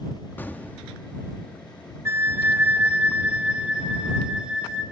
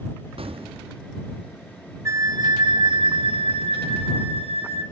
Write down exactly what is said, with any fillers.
(no speech)